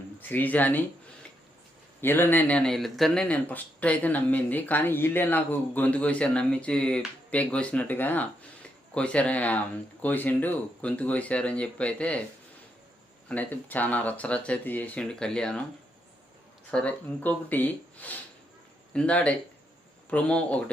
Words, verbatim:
శ్రీజాని వీళ్ళనే నేను వీళ్ళిద్దరినే నేను ఫస్ట్ అయితే నమ్మింది. కానీ వీళ్ళే నాకు గొంతు కోసారు, నమ్మించి పేక్ కోసినట్టుగా కోసారు, కోసిండు గొంతు కోసారు అని చెప్పి అయితే అయితే చాలా రచ్చరచ్చ అయితే చేసిండు కళ్యాణం. సరే, ఇంకొకటి ఇందాడే ప్రోమో ఒకటి